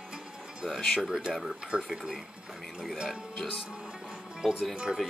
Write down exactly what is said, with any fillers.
the sherbet dabber perfectly. I mean, look at that. Just holds it in perfect.